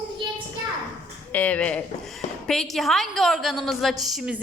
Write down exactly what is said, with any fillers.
Yengeçgen. Evet. Peki hangi organımızla çişimizi